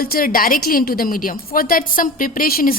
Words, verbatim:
culture directly into the medium. For that, some preparation is